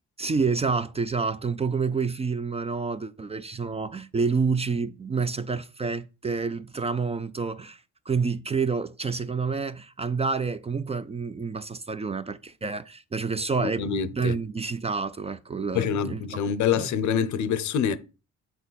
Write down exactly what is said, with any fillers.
Sì, esatto, esatto, un po' come quei film, no? Dove ci sono le luci messe perfette, il tramonto. Quindi credo, cioè, secondo me, andare comunque in, in bassa stagione, perché da ciò che so è Assolutamente. ben visitato, ecco, Poi c'è il, una- il c'è un bel palazzo. assembramento di persone